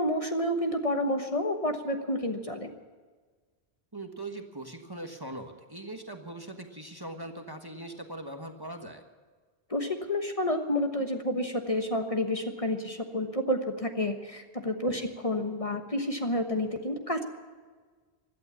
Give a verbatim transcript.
মৌসুমেও কিন্তু পরামর্শ ও পর্যবেক্ষণ কিন্তু চলে। হুম, তো এই যে প্রশিক্ষণের সনদ, এই জিনিসটা ভবিষ্যতে কৃষি সংক্রান্ত কাজে এই জিনিসটা পরে ব্যবহার করা যায়? প্রশিক্ষণের সনদ মূলত ওই যে ভবিষ্যতে সরকারি বেসরকারি যে সকল প্রকল্প থাকে, তারপরে প্রশিক্ষণ বা কৃষি সহায়তা নিতে কিন্তু কাজ